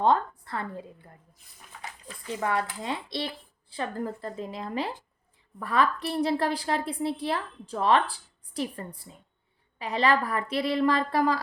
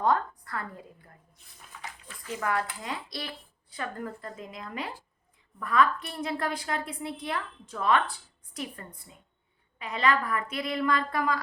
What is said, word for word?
और स्थानीय रेलगाड़ियाँ। उसके बाद है एक शब्द में उत्तर देने हमें। भाप के इंजन का आविष्कार किसने किया? जॉर्ज स्टीफेंस ने। पहला भारतीय रेल मार्ग का